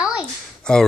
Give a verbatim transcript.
Ellie. Oh.